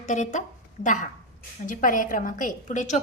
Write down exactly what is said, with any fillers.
तर येतं दहा, म्हणजे पर्याय क्रमांक एक. पुढे चोपन्न